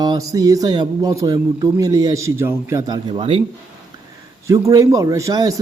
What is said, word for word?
စီရေးဆိုင်ရာပူးပေါင်းဆောင်ရွက်မှုတိုးမြင့်လျက်ရှိကြောင်းပြသခဲ့ပါတယ်။ ယူကရိန်းပေါ်ရုရှားရဲ့